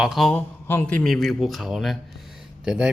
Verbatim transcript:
ขอเข้าห้องที่มีวิวภูเขานะจะได้